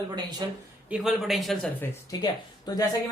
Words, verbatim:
Potential equal potential surface, ठीक है। तो जैसा कि